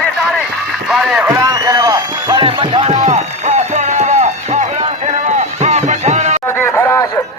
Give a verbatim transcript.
Vale, Gulam Senava, vale, Pathanava, Pathanava, Gulam Senava, Pathanava, Bharash.